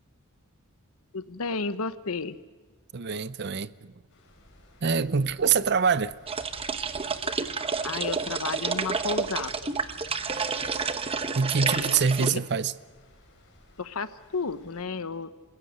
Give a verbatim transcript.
Tudo bem, e você? Tudo bem também. É, com o que você trabalha? Ah, eu trabalho numa pousada. E que tipo de serviço você faz? Eu faço tudo, né? Eu